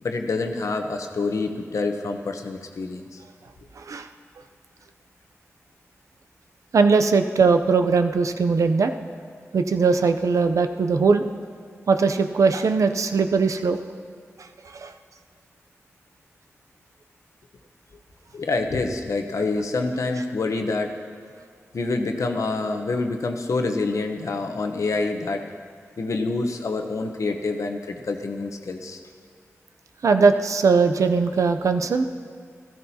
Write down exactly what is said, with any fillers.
but it doesn't have a story to tell from personal experience. Unless it uh, programmed to stimulate that, which is the cycle uh, back to the whole authorship question. It's slippery slope. Yeah, it is. Like I sometimes worry that we will become uh, we will become so resilient uh, on A I that we will lose our own creative and critical thinking skills. Uh, that's a genuine uh, concern.